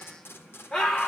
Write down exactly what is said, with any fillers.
(no speech)